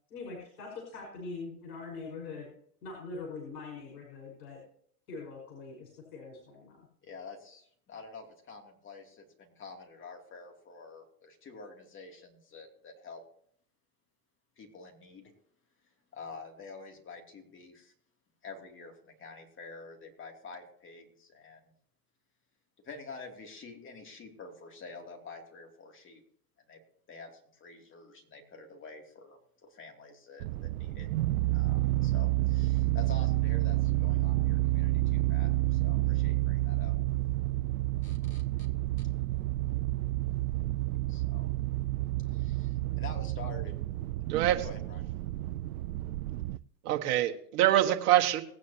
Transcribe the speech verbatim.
anyway, that's what's happening in our neighborhood, not literally my neighborhood, but here locally is the fair is going on. Yeah, that's, I don't know if it's commonplace. It's been common at our fair for, there's two organizations that, that help people in need. Uh, they always buy two beef every year from the county fair. They buy five pigs, and depending on if sheep, any sheep are for sale, they'll buy three or four sheep. And they, they have some freezers, and they put it away for, for families that, that need it. Um, so that's awesome to hear that's going on in your community too, Pat. So I appreciate you bringing that up. So, and that was started. Do I have? Go ahead, Ryan. Okay, there was a question.